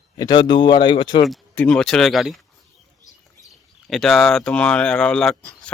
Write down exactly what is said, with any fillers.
এটাও দু আড়াই বছর তিন বছরের গাড়ি। এটা তোমার এগারো লাখ